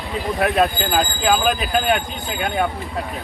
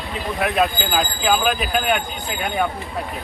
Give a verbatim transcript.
আপনি কোথায় যাচ্ছেন? আজকে আমরা যেখানে আছি সেখানে আপনি থাকবেন।